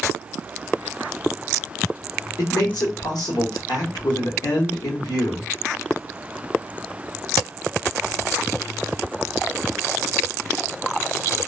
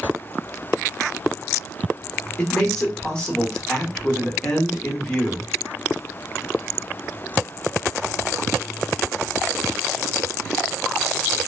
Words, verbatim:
It makes it possible to act with an end in view.